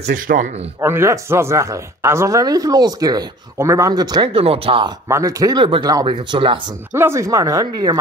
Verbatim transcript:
Stunden. Und jetzt zur Sache. Also wenn ich losgehe, um mit meinem Getränkenotar meine Kehle beglaubigen zu lassen, lasse ich mein Handy im